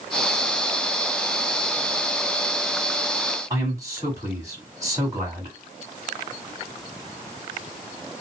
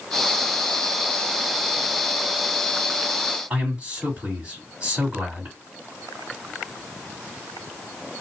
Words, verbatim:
I am so pleased, so glad.